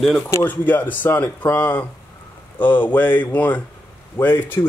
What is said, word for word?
Then of course we got the Sonic Prime uh, Wave one, Wave two